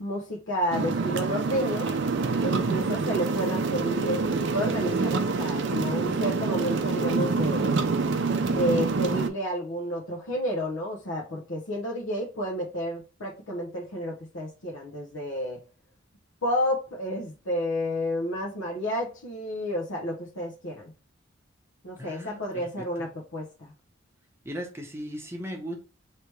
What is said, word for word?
música de estilo norteño, e incluso se les puede pedir organizar hasta en un cierto momento de, de pedirle algún otro género, ¿no? O sea, porque siendo D J puede meter prácticamente el género que ustedes quieran, desde pop, este, más mariachi, o sea, lo que ustedes quieran. No sé, esa podría ser una propuesta. Mira, es que sí, sí me gusta.